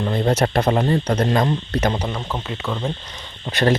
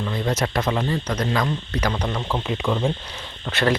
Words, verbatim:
এই বা চারটা ফালানে তাদের নাম পিতামাতার নাম কমপ্লিট করবেন। নকশাটা